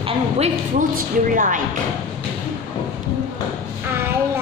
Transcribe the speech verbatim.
And which fruits you like? I like